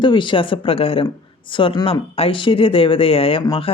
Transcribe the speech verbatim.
ഹിന്ദുവിശ്വാസപ്രകാരം സ്വർണം ഐശ്വര്യദേവതയായ മഹാ